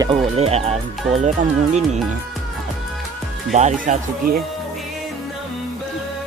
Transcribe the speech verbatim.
ओले यार, ओले का मूड ही नहीं है, बारिश आ चुकी है।